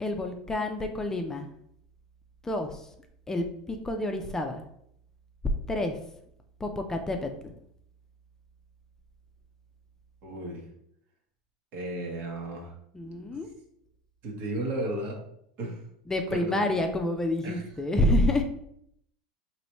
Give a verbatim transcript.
el volcán de Colima. dos. El pico de Orizaba. tres. Popocatépetl. Uy. Eh, ah, Mm. si te digo la verdad, De cuando, primaria, como me dijiste.